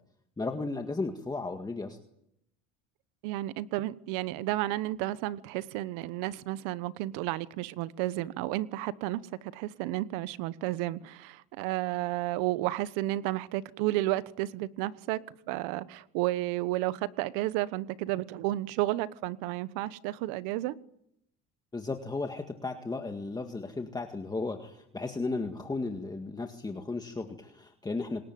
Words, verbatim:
ما رغم إن الأجازة مدفوعة already أصلًا. يعني أنت من يعني ده معناه إن أنت مثلًا بتحس إن الناس مثلًا ممكن تقول عليك مش ملتزم، أو أنت حتى نَفْسك هتحس إن أنت مش ملتزم، آآ، و وحاسس إن أنت محتاج طول الوقت تثبت نَفْسك، ف و ولو خدت أجازة فأنت كده بتخون شغلك، فأنت ما ينفعش تاخد أجازة؟ بالضبط، هو الحتّة بتاعة ل اللفظ الأخير بتاعة اللي هو باحس إن أنا اللي باخون ال ال نَفْسي وباخون الشغل، كإن إحنا